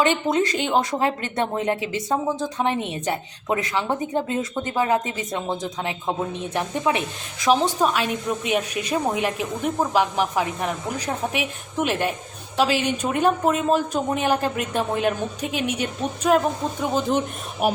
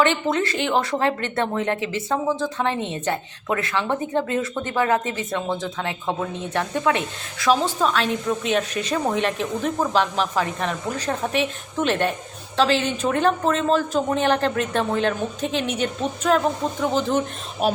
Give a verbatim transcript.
পরে পুলিশ এই অসহায় বৃদ্ধা মহিলাকে বিশ্রামগঞ্জ থানায় নিয়ে যায়। পরে সাংবাদিকরা বৃহস্পতিবার রাতে বিশ্রামগঞ্জ থানায় খবর নিয়ে জানতে পারে সমস্ত আইনি প্রক্রিয়ার শেষে মহিলাকে উদয়পুর বাগমা ফাঁড়ি থানার পুলিশের হাতে তুলে দেয়। তবে এদিন চরিলাম পরিমল চৌমুনি এলাকায় বৃদ্ধা মহিলার মুখ থেকে নিজের পুত্র এবং পুত্রবধূর